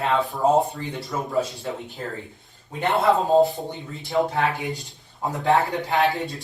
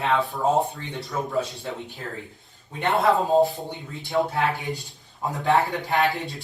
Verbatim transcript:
have for all three of the drill brushes that we carry. We now have them all fully retail packaged. On the back of the package, it's